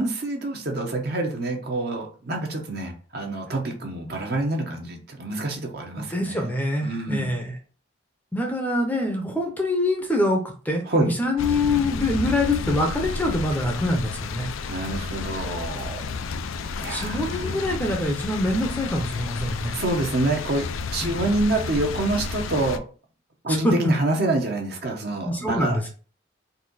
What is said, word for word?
男性同士だとお酒入るとね、こう、なんかちょっとね、あの、トピックもバラバラになる感じっていうか難しいところありますよですよね。ね。うん。ええ。だからね、本当に人数が多くて、はに、い。さんにんぐぐらいずつ分かれちゃうとまだ楽なんですよね。なるほど。よん、ごにんぐらいがだから一番めんどくさいかもしれませんね。そうですね。こう、よん、ごにんだと横の人と個人的に話せないじゃないですか。その、そうなんなんか、です。